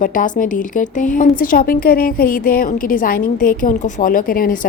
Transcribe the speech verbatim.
बटास में डील करते हैं, उनसे शॉपिंग करें, ख़रीदें, उनकी डिज़ाइनिंग देख के उनको फॉलो करें, उन्हें